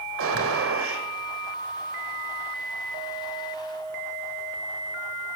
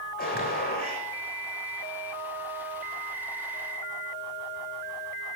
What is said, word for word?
(no speech)